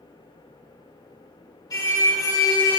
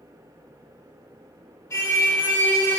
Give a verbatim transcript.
(no speech)